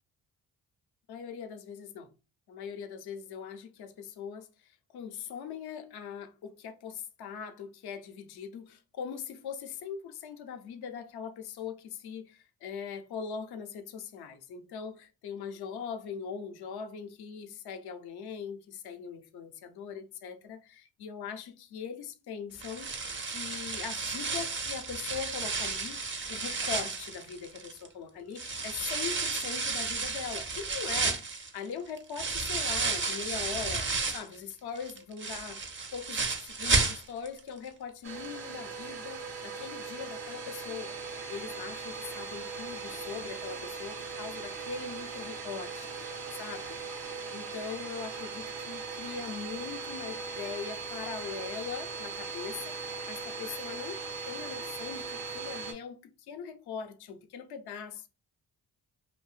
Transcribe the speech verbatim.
Maioria das vezes não. A maioria das vezes eu acho que as pessoas consomem a a o que é postado, o que é dividido, como se fosse cem por cento da vida daquela pessoa que se, eh, coloca nas redes sociais. Então, tem uma jovem ou um jovem que segue alguém, que segue um influenciador, etcétera, e eu acho que eles pensam que a vida que a pessoa coloca ali, o recorte da vida que a pessoa coloca ali, é cem por cento da vida dela, e não é. Ali é um recorte, sei lá, de meia hora, sabe, os stories vão dar poucos segundos de stories, que é um recorte mínimo da vida daquele dia daquela pessoa. Eles acham que sabem tudo sobre aquela pessoa por causa daquele micro recorte, sabe. Então eu acredito que cria muito uma ideia paralela na cabeça, mas que a pessoa não tem a noção de que aquilo ali é um pequeno recorte, um pequeno pedaço.